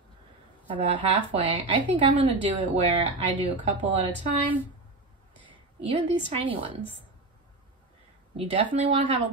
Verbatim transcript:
about halfway. I think I'm gonna do it where I do a couple at a time, even these tiny ones. You definitely want to have a